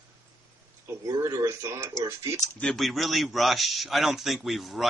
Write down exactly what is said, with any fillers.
a word or a thought or a feeling. Did we really rush? I don't think we've rushed.